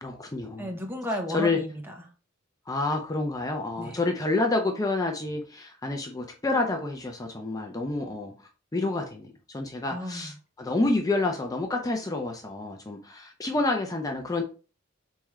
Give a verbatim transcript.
그렇군요. 예 누군가의 저를 워너비입니다. 아 그런가요? 어 네. 저를 별나다고 표현하지 않으시고 특별하다고 해 주셔서 정말 너무 어 위로가 되네요. 전 제가 어. 아 너무 유별나서 너무 까탈스러워서 좀 피곤하게 산다는 그런